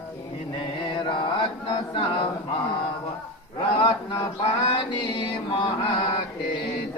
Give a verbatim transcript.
रत्न समाव रत्न पानी महा